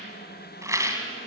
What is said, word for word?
(no speech)